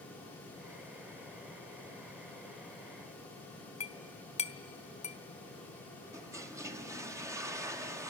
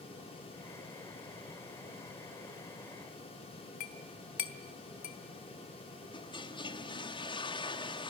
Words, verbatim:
(no speech)